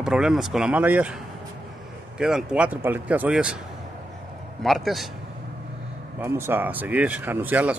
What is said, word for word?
Problemas con la manager. Quedan cuatro paletitas. Hoy es martes. Vamos a seguir a anunciarlas.